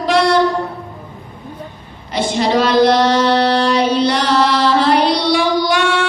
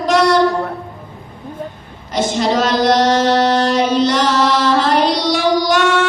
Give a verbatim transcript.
Asyhadu an la ilaha illallah